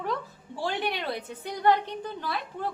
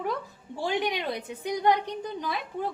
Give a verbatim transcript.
পুরো গোল্ডেনে রয়েছে, সিলভার কিন্তু নয়, পুরো